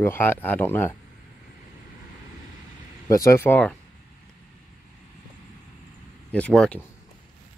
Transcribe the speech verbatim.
real hot, I don't know. But so far, it's working.